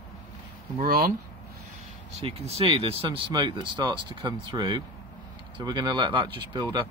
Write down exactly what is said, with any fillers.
And we're on. So you can see there's some smoke that starts to come through. So we're going to let that just build up